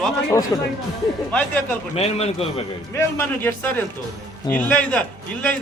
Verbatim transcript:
ಮಾಹಿತಿ ಮೇಲ್ಮನೆ ಹೋಗ್ಬೇಕು ಮೇಲ್ಮನೆಗೆ ಎಷ್ಟು ಸಾರಿ ಅಂತ ಇಲ್ಲೇ ಇದೆ ಇಲ್ಲೇ